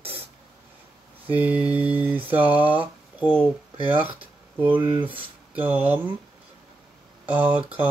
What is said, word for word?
César Robert Wolfgram aka